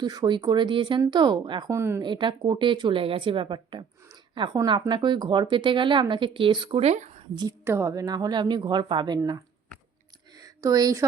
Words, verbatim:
তো সই করে দিয়েছেন, তো এখন এটা কোর্টে চলে গেছে ব্যাপারটা। এখন আপনাকে ওই ঘর পেতে গেলে আপনাকে কেস করে জিততে হবে, না হলে আপনি ঘর পাবেন না। তো এই সব